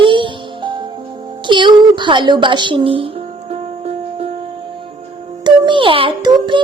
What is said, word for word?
কেউ ভালোবাসেনি। তুমি এত